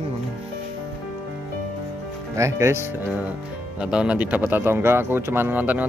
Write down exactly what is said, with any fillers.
Eh guys, nggak uh, tahu nanti dapat atau enggak. Aku cuman ngonten-ngonten